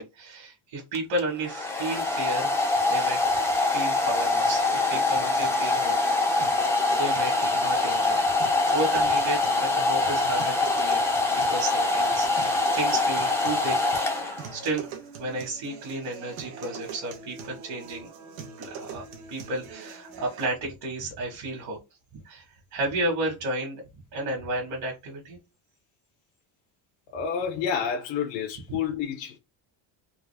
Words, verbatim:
If people only feel fear, they might feel powerless. If people only feel hope, they might not enjoy. Both are needed, but the hope is harder to create because sometimes things feel too big. Still, when I see clean energy projects or people changing, uh, people uh, planting trees, I feel hope. Have you ever joined an environment activity? Uh, yeah, absolutely. School teach